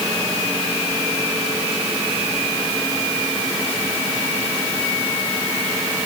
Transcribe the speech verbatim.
(no speech)